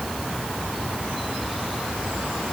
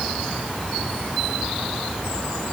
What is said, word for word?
(no speech)